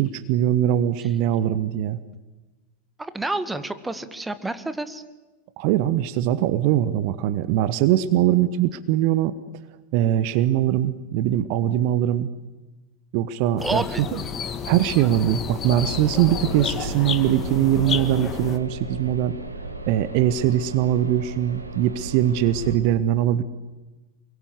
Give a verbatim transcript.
bir buçuk milyon liram olsa ne alırım diye. Abi ne alacaksın? Çok basit bir şey yap. Mercedes. Hayır abi işte zaten olay orada bak hani Mercedes mi alırım iki buçuk milyona Ee, şey mi alırım ne bileyim Audi mi alırım yoksa ya, Abi her şeyi alabilirim. Bak Mercedes'in bir tık eskisinden beri iki bin yirmi model iki bin on sekiz model e, E serisini alabiliyorsun. Yepyeni C serilerinden alabiliyorsun.